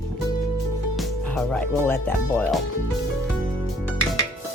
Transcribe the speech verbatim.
All right, we'll let that boil.